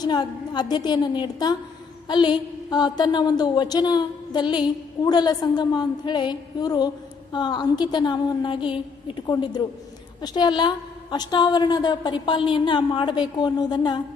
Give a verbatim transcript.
ಆದ್ಯತೆಯನ್ನು ನೀಡ್ತಾ ಅಲ್ಲಿ ತನ್ನ ಒಂದು ವಚನದಲ್ಲಿ ಕೂಡಲ ಸಂಗಮ ಅಂಥೇಳಿ ಇವರು ಅಂಕಿತ ನಾಮವನ್ನಾಗಿ ಇಟ್ಕೊಂಡಿದ್ರು. ಅಷ್ಟೇ ಅಲ್ಲ, ಅಷ್ಟಾವರಣದ ಪರಿಪಾಲನೆಯನ್ನು ಮಾಡಬೇಕು ಅನ್ನೋದನ್ನು